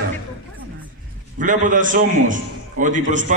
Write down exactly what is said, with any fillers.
Βλέποντας όμως ότι η προσπάθεια